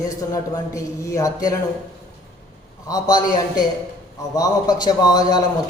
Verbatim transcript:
చేస్తున్నటువంటి ఈ హత్యలను ఆపాలి అంటే ఆ వామపక్ష భావజాలం